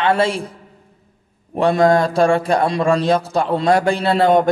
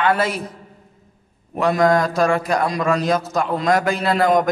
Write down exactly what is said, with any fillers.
عليه وما ترك أمرا يقطع ما بيننا وبين